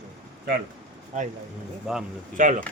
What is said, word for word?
ચાલો ચાલો